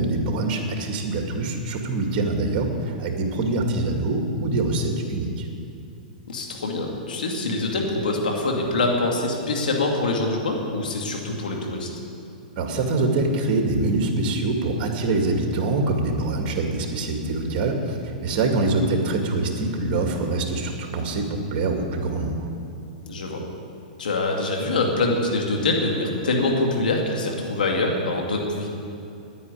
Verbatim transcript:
Des brunchs accessibles à tous, surtout le week-end d'ailleurs, avec des produits artisanaux ou des recettes uniques. C'est trop bien. Tu sais si les hôtels proposent parfois des plats pensés spécialement pour les gens du coin ou c'est surtout pour les touristes? Alors certains hôtels créent des menus spéciaux pour attirer les habitants, comme des brunchs avec des spécialités locales. Mais c'est vrai que dans les hôtels très touristiques, l'offre reste surtout pensée pour plaire au plus grand nombre. Je vois. Tu as déjà vu un plat de petit-déj d'hôtel devenir tellement populaire qu'il s'est retrouvé ailleurs dans d'autres pays?